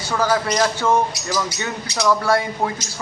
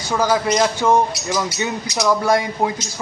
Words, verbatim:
একশো টাকায় পেয়ে যাচ্ছ এবং গ্রিন ফিশার অফলাইন পঁয়ত্রিশশো